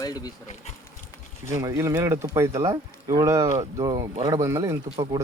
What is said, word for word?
Wild ಬೀ sir. ಇಲ್ಲಿ ಮೇಲ್ಗಡೆ ತುಪ್ಪ ಐತಲ್ಲ, ಇವಳ ಹೊರಗಡೆ ಬಂದ್ಮೇಲೆ ಇನ್ನು ತುಪ್ಪ ಕೂಡ